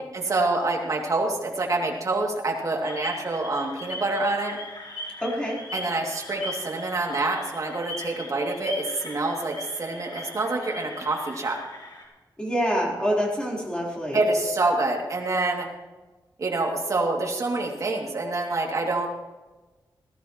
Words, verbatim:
And so, like, my toast, it's like I make toast, I put a natural um, peanut butter on it, Okay. and then I sprinkle cinnamon on that, so when I go to take a bite of it, it smells like cinnamon. It smells like you're in a coffee shop. Yeah. Oh, that sounds lovely. It is so good. And then, you know, so there's so many things. And then, like, I don't